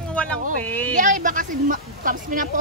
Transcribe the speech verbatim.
Walang oh, pay. Hindi, ang iba kasi tapos pinapo